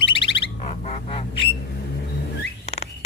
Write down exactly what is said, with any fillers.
(no speech)